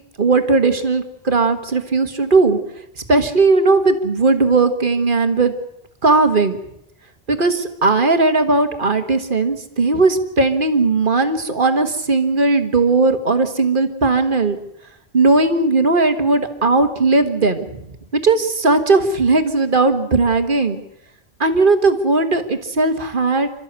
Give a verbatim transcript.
what traditional crafts refuse to do, especially, you know, with woodworking and with carving. Because I read about artisans, they were spending months on a single door or a single panel, knowing, you know, it would outlive them, which is such a flex without bragging. And you know, the wood itself had